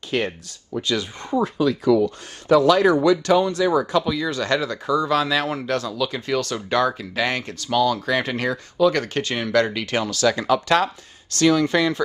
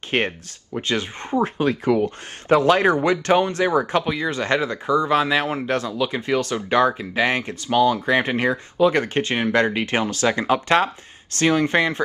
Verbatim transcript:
kids, which is really cool. The lighter wood tones, they were a couple years ahead of the curve on that one. It doesn't look and feel so dark and dank and small and cramped in here. We'll look at the kitchen in better detail in a second. Up top, ceiling fan for